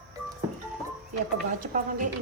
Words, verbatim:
ਇਹ ਆਪਾਂ ਬਾਅਦ ਚ ਪਾਵਾਂਗੇ।